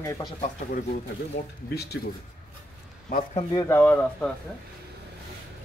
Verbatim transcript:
এই পাশে পাঁচটা করে গরু থাকবে, মোট বিশটি গরু। মাঝখান দিয়ে যাওয়ার রাস্তা আছে।